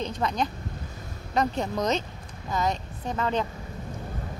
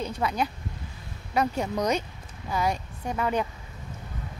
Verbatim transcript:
cho bạn nhé. Đăng kiểm mới. Đấy, xe bao đẹp.